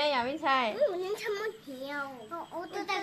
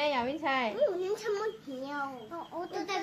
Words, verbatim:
呀，没猜。嗯，你这么牛，我都在。